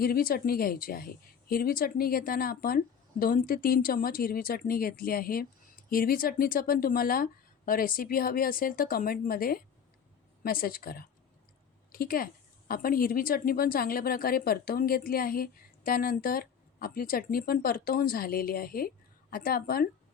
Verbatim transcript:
हिरवी चटणी घ्यायची आहे। हिरवी चटणी घेताना आपण दोन ते तीन चम्मच हिरवी चटणी घेतली आहे। हिरवी चटणीचा पण तुम्हाला रेसिपी हवी असेल तर कमेंटमध्ये मेसेज करा, ठीक आहे। आपण हिरवी चटणी पण चांगल्या प्रकारे परतवून घेतली आहे। त्यानंतर आपली चटणी पण परतवून झालेली आहे। आता आपण